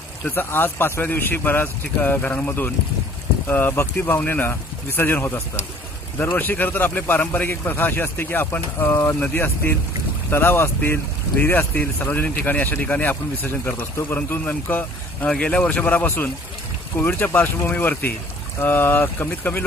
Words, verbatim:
त्याचं आज पाचव्या दिवशी बऱ्याच ठिका घरांमधून भक्तिभावनेनं विसर्जन होत असतं। दरवर्षी खरं तर आपली पारंपरिक एक प्रथा अशी असते की आपण नदी असतील, तलाव असतील, विहिरी असतील, सार्वजनिक ठिकाणी अशा ठिकाणी आपण विसर्जन करत असतो। परंतु नेमकं गेल्या वर्षभरापासून कोविडच्या पार्श्वभूमीवरती कमीत कमी